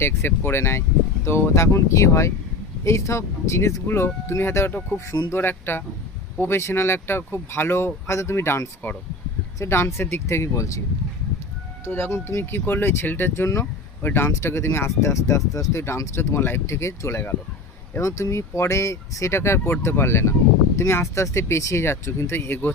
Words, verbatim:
চ্যাটটা accept করে নেয়। তো তখন কি হয়, এই সব জিনিসগুলো তুমি হয়তো একটা খুব সুন্দর একটা প্রফেশনাল একটা খুব ভালো হয়তো তুমি ডান্স করো, সে ডান্সের দিক থেকেই বলছি। তো যখন তুমি কি করলে ওই ছেলেটার জন্য ওই ডান্সটাকে তুমি আস্তে আস্তে আস্তে আস্তে ওই ডান্সটা তোমার লাইফ থেকে চলে গেল এবং তুমি পরে সেটাকে আর করতে পারলে না, তুমি আস্তে আস্তে পেছিয়ে যাচ্ছ কিন্তু এগো